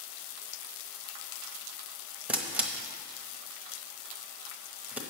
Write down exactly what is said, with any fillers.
(no speech)